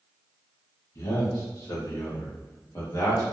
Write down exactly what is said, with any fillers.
"Yes," said the other, "but that's